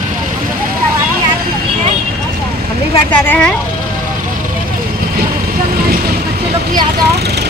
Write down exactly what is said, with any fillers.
हम भी बैठ जा रहे हैं, बच्चे लोग भी आ जाओ।